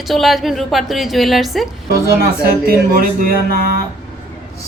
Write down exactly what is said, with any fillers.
চলে আসবেন রূপারতরী জুয়েলার্সে। ওজন আছে তিন ভরি দুই আনা